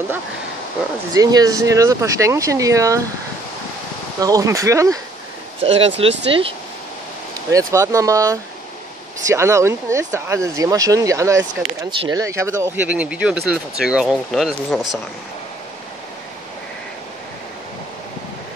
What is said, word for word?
Da. Ja, Sie sehen hier, das sind hier nur so ein paar Stängelchen, die hier nach oben führen. Das ist also ganz lustig. Und jetzt warten wir mal, bis die Anna unten ist. Da also sehen wir schon, die Anna ist ganz, ganz schnell. Ich habe da auch hier wegen dem Video ein bisschen Verzögerung, ne? Das muss man auch sagen.